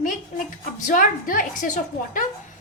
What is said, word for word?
make like absorb the excess of water.